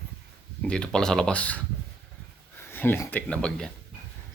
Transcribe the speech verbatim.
Dito pala sa labas. Lintik na bagyan.